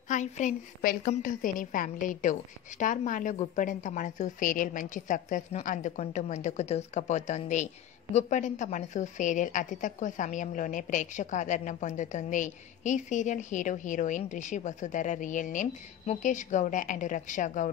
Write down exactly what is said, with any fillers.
Hi friends, welcome to cine family two. Star మాలో గుప్పడంత మనసు serial మంచి సక్సెస్ను అందుకుంటూ ముందుకు దూసుకుపోతుంది. గుప్పడంత మనసు సీరియల్ అతి తక్కువ సమయంలోనే ప్రేక్షక ఆదరణ పొందుతుంది. ఈ serial hero heroine Rishi Vasudhara real name Mukesh Gowda and Raksha Gowda.